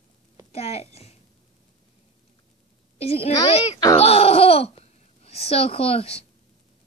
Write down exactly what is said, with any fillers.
that. Is it gonna? Right? Oh, so close.